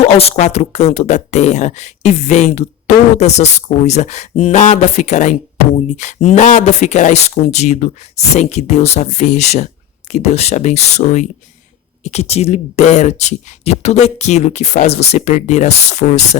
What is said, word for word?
aos quatro cantos da terra e vendo todas as coisas, nada ficará impune, nada ficará escondido, sem que Deus a veja. Que Deus te abençoe e que te liberte de tudo aquilo que faz você perder as forças,